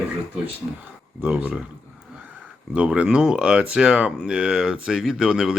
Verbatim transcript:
Вже точно. Добре. Добре. Ну, а ця, це відео невелике.